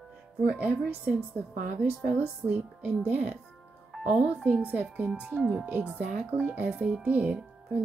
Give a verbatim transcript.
For ever since the fathers fell asleep in death, all things have continued exactly as they did